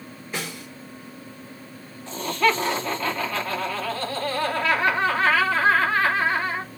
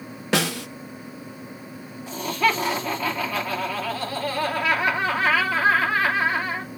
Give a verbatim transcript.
(no speech)